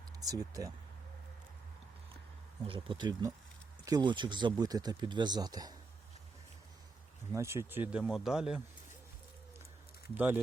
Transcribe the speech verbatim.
цвіте. Може потрібно кілочок забити та підв'язати. Значить, йдемо далі. Далі